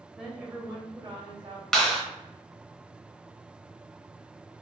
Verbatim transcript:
Then everyone put on his outfit.